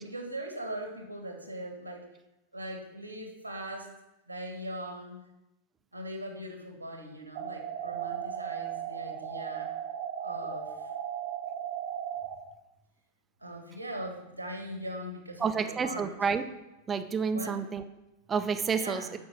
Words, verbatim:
Because there's a lot of people that said like like live fast, die young, and live a beautiful body, you know, like romanticize the idea of of yeah, of dying young because of of excesses, overwork. right? Like doing What? something of excesses.